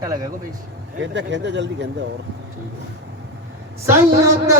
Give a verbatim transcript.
क्या लगा को भाई खेलते खेलते जल्दी खेलते और ठीक है।